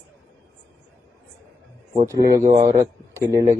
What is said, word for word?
पोचलेल्या गावावर केलेल्या